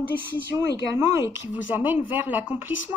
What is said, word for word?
décision également et qui vous amène vers l'accomplissement.